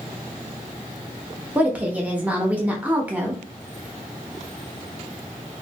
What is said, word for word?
What a pity it is, Mama, we did not all go.